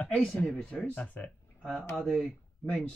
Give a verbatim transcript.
A C E inhibitors. That's it. Uh, are the main